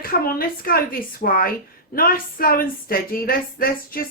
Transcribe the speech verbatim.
Come on, let's go this way. Nice, slow and steady. Let's let's just